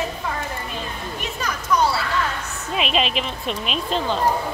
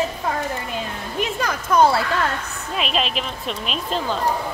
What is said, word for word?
Farther, man. He's not tall like us. Yeah, you gotta give it to Nathan, look.